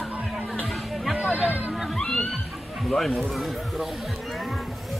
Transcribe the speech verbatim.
Mulai mau orang ni sekarang.